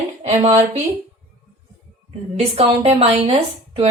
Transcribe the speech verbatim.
M R P discount है minus